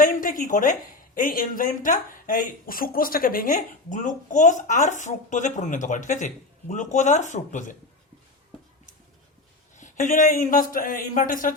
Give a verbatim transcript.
এনজাইমটা কি করে, এই এনজাইমটা এই সুক্রোজটাকে ভেঙে গ্লুকোজ আর ফ্রুক্টোজে পরিণত করে, ঠিক আছে, গ্লুকোজ আর ফ্রুক্টোজে। সেই জন্য ইনভার্টার